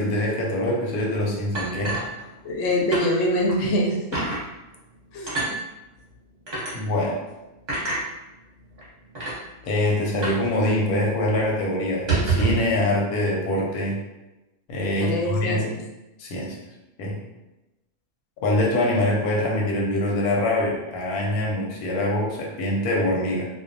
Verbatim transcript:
Desde que todos los episodios de Los Simpsons, ¿qué? Eh, tenía en mi mente eso. Bueno. Eh, te salió comodín, puedes escoger la categoría. Cine, arte, deporte, eh, historia, ciencias. Ciencias. ¿Ok? ¿Cuál de estos animales puede transmitir el virus de la rabia? Araña, murciélago, serpiente o hormiga.